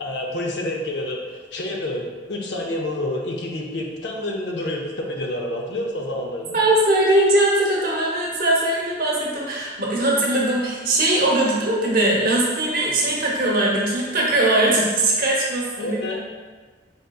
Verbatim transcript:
Ee, polise denk geliyordu. Şey yapıyordu. üç saniye bunu, iki deyip bir, bir tane önünde duruyor. Kitap ediyordu araba. Hatırlıyor musun o zamanları? Ben söyleyince hatırladım. Evet, sen söyleyince bahsettim. Bak, hatırladım. Şey oluyordu değil mi bir de? Lastiğine şey takıyorlardı. Kilit takıyorlardı. Kaçmasın diye.